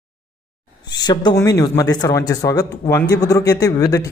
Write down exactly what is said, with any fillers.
शब्दभूमी न्यूजमध्ये सर्वांचे स्वागत। वांगी बुद्रुक येथे विविध